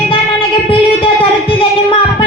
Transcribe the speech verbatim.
ನನಗೆ ಪೀಡಿತ ತರುತ್ತಿದೆ. ನಿಮ್ಮ ಅಪ್ಪ